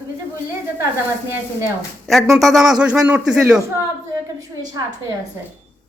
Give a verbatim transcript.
তুমি যে বললে যে তাজা মাছ নিয়ে আসি নাও, একদম তাজা মাছ ওই সময় নড়তেছিল, সব একেবারে শুয়ে ষাট হয়ে আছে।